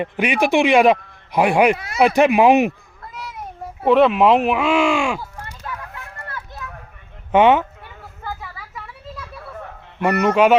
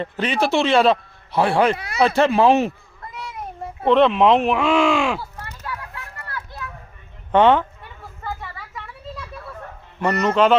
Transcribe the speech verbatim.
ਰੀਤ ਧੂਰੀ ਆ ਜਾ ਹਾਏ ਹਾਏ ਇੱਥੇ ਮਾਊ ਉਰੇ ਮਾਊ ਹਾਂ ਮੈਨੂੰ ਕਾਹਦਾ